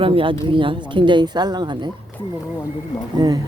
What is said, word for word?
사람이 아주 그냥 굉장히 쌀랑하네. 완전히 막. 네.